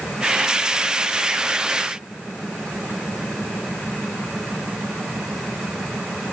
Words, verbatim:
(no speech)